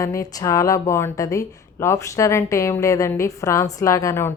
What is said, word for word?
అని చాలా బాగుంటుంది. లాబ్స్టర్ అంటే ఏం లేదండి, ఫ్రాన్స్ లాగానే ఉంటుంది.